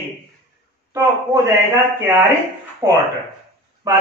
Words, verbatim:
तो हो जाएगा क्यारी पोर्ट।